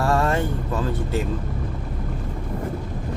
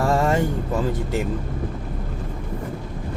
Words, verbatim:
ไอ้พอมันจะเต็ม